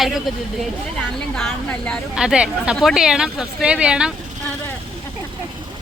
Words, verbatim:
അതെ, സപ്പോർട്ട് ചെയ്യണം, സബ്സ്ക്രൈബ് ചെയ്യണം.